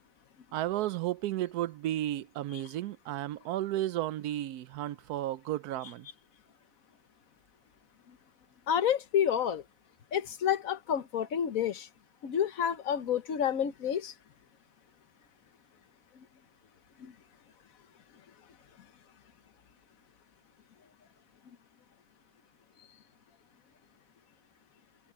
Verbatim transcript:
I was hoping it would be amazing. I am always on the hunt for good ramen. Aren't we all? It's like a comforting dish. Do you have a go to ramen place?